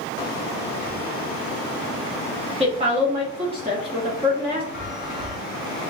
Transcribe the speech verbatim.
It followed my footsteps with a pertness